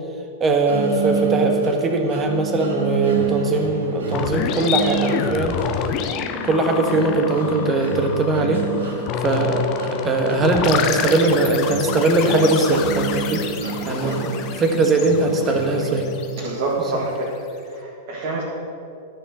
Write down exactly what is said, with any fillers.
آآ في في ت في ترتيب المهام مثلًا و وتنظيم تنظيم كل حاجة حرفيًا، كل حاجة في يومك أنت ممكن ت ترتّبها عليه، ف آآ هل أنت هتستغل ال أنت هتستغل الحاجة دي إزاي؟ فاهم قصدي؟ يعني فكرة زي دي أنت هتستغلها إزاي؟ بالضبط صح كده. اخ